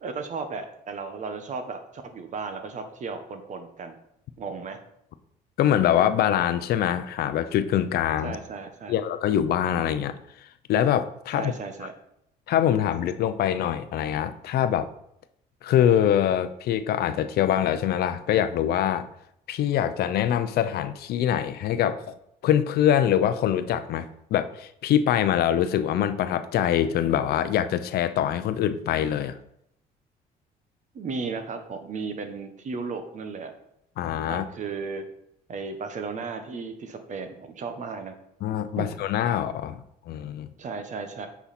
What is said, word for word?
เออก็ชอบแหละแต่เราเราจะชอบแบบชอบอยู่บ้านแล้วก็ชอบเที่ยวปนๆกันงงไหมก็เหมือนแบบว่าบาลานซ์ใช่ไหมหาแบบจุดกึ่งกลางใช่ใช่ใช่เที่ยวแล้วก็อยู่บ้านอะไรเงี้ยแล้วแบบถ้าใช่ผมใช่ใช่ถ้าผมถามลึกลงไปหน่อยอะไรเงี้ยถ้าแบบคือพี่ก็อาจจะเที่ยวบ้างแล้วใช่ไหมล่ะก็อยากรู้ว่าพี่อยากจะแนะนำสถานที่ไหนให้กับเพื่อนๆหรือว่าคนรู้จักไหมแบบพี่ไปมาแล้วรู้สึกว่ามันประทับใจจนแบบว่าอยากจะแชร์ต่อให้คนอื่นไปเลยอะมีนะครับผมมีเป็นที่ยุโรปนั่นแหละอ่มันา คือไอ้บาร์เซโลนาที่ที่สเปนผมชอบมากนะอ่าบาร์เซโลนาเหรออืมใช่ใช่ใช่